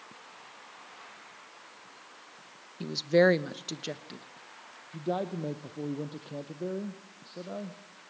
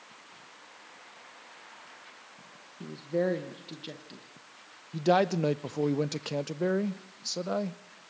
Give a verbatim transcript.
He was very much dejected. "He died the night before we went to Canterbury?" said I.